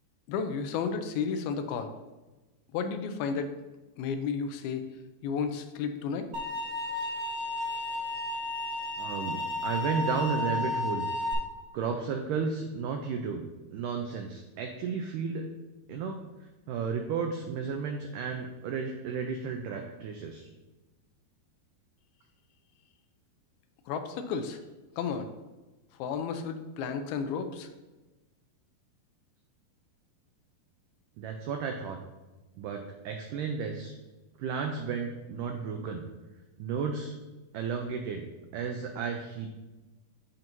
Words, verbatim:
Bro, you sounded serious on the call. What did you find that made me you say you won't sleep tonight? Um, I went down a rabbit hole. Crop circles, not YouTube. Nonsense. Actually, field, you know, uh, reports, measurements, and reg- additional tra- traces. Crop circles? Come on. Farmers with planks and ropes? That's what I thought. But explain this. Plants bent, not broken. Nodes elongated as I heat.